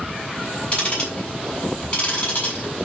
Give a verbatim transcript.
(no speech)